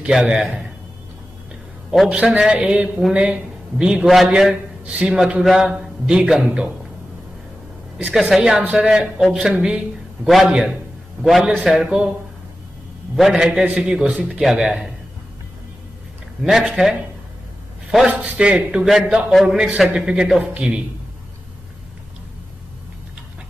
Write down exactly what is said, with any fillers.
किया गया है। ऑप्शन है ए पुणे, बी ग्वालियर, सी मथुरा, डी गंगटोक। इसका सही आंसर है ऑप्शन बी ग्वालियर। ग्वालियर शहर को वर्ल्ड हेरिटेज सिटी घोषित किया गया है। नेक्स्ट है first state to get the organic certificate of kiwi.